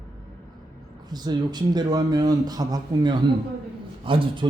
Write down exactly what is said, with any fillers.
그래서 욕심대로 하면 다 바꾸면 아주 좋